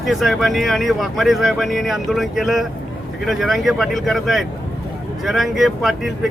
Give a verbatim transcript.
साहेबांनी आणि वाघमारे साहेबांनी यांनी आंदोलन केलं. तिकडे जरांगे पाटील करत आहेत. जरांगे पाटील